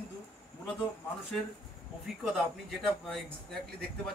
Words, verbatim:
কিন্তু মূলত মানুষের অভিজ্ঞতা, আপনি যেটা এক্স্যাক্টলি দেখতে পাচ্ছেন